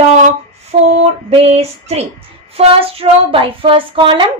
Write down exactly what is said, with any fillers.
log four base three. First row by first column